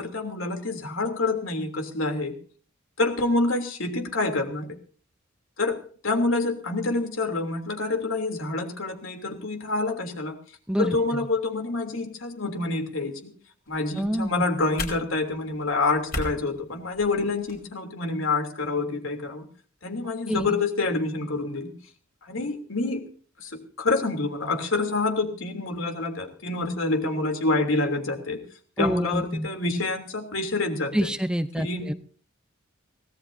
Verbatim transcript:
तर त्या मुलाला ते झाड कळत नाहीये कसलं आहे. तर तो मुलगा शेतीत काय करणार आहे? तर त्या मुलाचं आम्ही त्याला विचारलं, म्हटलं, "का रे तुला हे झाडच कळत नाही, तर तू इथं आला कशाला?" तर तो मला बरोबर. बोलतो म्हणे, "माझी इच्छाच नव्हती म्हणे इथे यायची. माझी इच्छा हां. मला ड्रॉइंग करता येते म्हणे, मला आर्ट्स करायचं होतं. पण माझ्या वडिलांची इच्छा नव्हती म्हणे मी आर्ट्स करावं की काही करावं. त्यांनी माझी ओके. जबरदस्ती ॲडमिशन करून दिली." आणि मी स खरं सांगतो तुम्हाला अक्षरशः तो तीन मुलगा झाला त्या तीन वर्ष झाले त्या मुलाची वाय-डी लागत जाते. त्या मुलावरती हो. त्या विषयांचा प्रेशर येत जातंय, प्रेशर येत की जातंय.